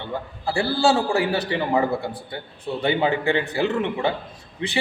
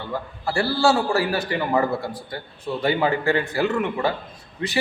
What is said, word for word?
ಅಲ್ವಾ, ಅದೆಲ್ಲನೂ ಕೂಡ ಇನ್ನಷ್ಟೇನೋ ಮಾಡ್ಬೇಕನ್ಸುತ್ತೆ. ಸೊ ದಯಮಾಡಿ ಪೇರೆಂಟ್ಸ್ ಎಲ್ಲರೂ ಕೂಡ ವಿಷಯ